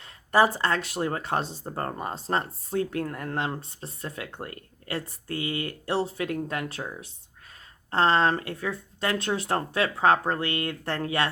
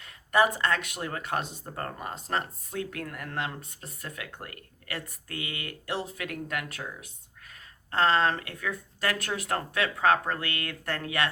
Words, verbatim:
That's actually what causes the bone loss, not sleeping in them specifically. It's the ill-fitting dentures. Um, if your dentures don't fit properly, then yes,